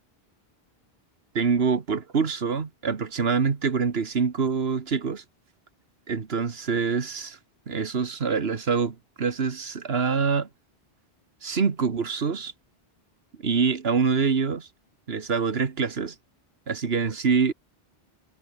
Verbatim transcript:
Tengo por curso aproximadamente cuarenta y cinco chicos, entonces esos, a ver, les hago clases a cinco cursos y a uno de ellos les hago tres clases, así que en sí